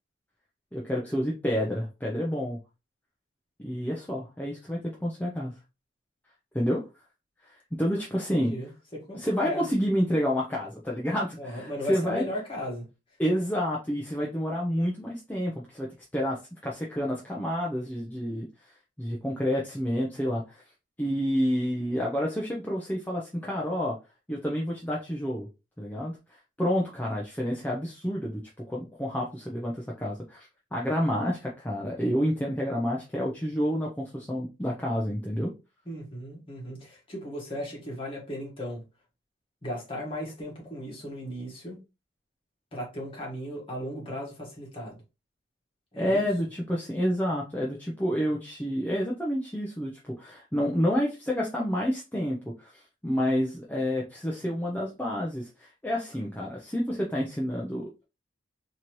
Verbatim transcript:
Eu quero que você use pedra. Pedra é bom. E é só. É isso que você vai ter pra construir a casa. Entendeu? Então, do tipo assim, Você, você vai conseguir me entregar uma casa, tá ligado? É, mas não vai Você ser a vai. melhor casa. Exato, e você vai demorar muito mais tempo, porque você vai ter que esperar ficar secando as camadas de, de, de concreto, cimento, sei lá. E agora se eu chego pra você e falar assim, cara, ó, eu também vou te dar tijolo, tá ligado? Pronto, cara, a diferença é absurda do tipo, quão, quão rápido você levanta essa casa. A gramática, cara, eu entendo que a gramática é o tijolo na construção da casa, entendeu? Uhum, uhum. Tipo, você acha que vale a pena, então, gastar mais tempo com isso no início para ter um caminho a longo prazo facilitado? É É do isso? tipo assim, exato, é do tipo eu te. É exatamente isso, do tipo, não, não é que precisa gastar mais tempo, mas é, precisa ser uma das bases. É assim, cara, se você está ensinando.